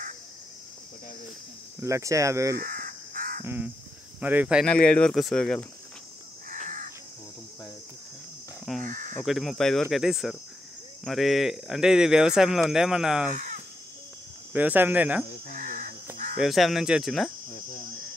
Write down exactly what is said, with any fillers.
లక్ష యాభై వేలు. మరి ఫైనల్గా ఏడు వరకు వస్తుంది గల? ఒకటి ముప్పై ఐదు వరకు అయితే ఇస్తారు. మరి అంటే ఇది వ్యవసాయంలో ఉందా? మన వ్యవసాయందేనా? వ్యవసాయం నుంచి వచ్చిందా?